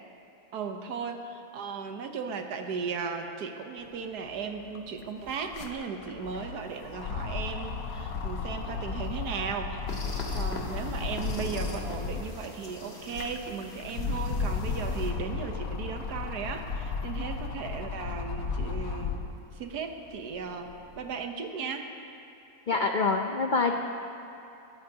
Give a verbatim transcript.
Ừ, thôi, ờ, nói chung là tại vì, ờ, chị cũng nghe tin là em chuyển công tác, cho nên là chị mới gọi điện là hỏi em, ừm, xem coi tình hình thế nào. Còn nếu mà em bây giờ vẫn ổn định như vậy thì ok, chị mừng cho em thôi. Còn bây giờ thì đến giờ chị phải đi đón con rồi á, nên thế có thể là chị xin phép chị ờ, bye bye em trước nha. Dạ rồi, bye bye.